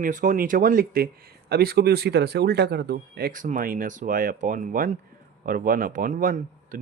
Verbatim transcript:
उसको नीचे वन लिखते। अब इसको भी उसी तरह से उल्टा कर दो, x minus Y upon one और वन अपॉन वन, तो